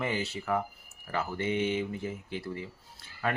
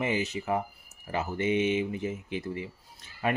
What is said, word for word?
महेशिका राहुदेवनी जय केतुदेव. आणि